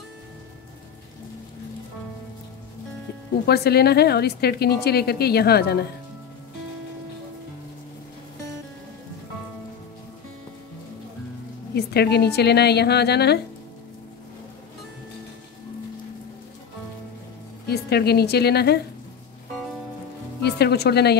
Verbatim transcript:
ऊपर से लेना है और इस थ्रेड के नीचे लेकर के यहाँ आ जाना है। इस थ्रेड के नीचे लेना है, यहाँ आ जाना है। इस थ्रेड के नीचे लेना है, इस थ्रेड को छोड़ देना है।